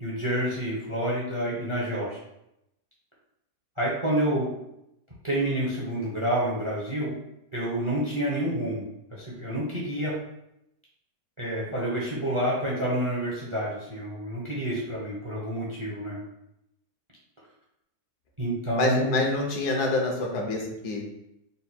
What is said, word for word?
New Jersey, Flórida e na Geórgia. Aí quando eu terminei o segundo grau no Brasil, eu não tinha nenhum rumo, assim, eu não queria, eh, fazer o vestibular para entrar numa universidade, assim, eu não queria isso para mim por algum motivo, né. Mas Então mas não tinha nada na sua cabeça que